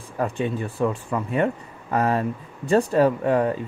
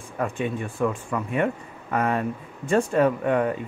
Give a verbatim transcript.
or change your source from here, and just uh, uh,